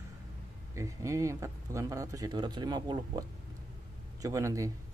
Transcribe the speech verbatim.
Oke, ini empat bukan empat ratus ya, dua ratus lima puluh watt. Coba nanti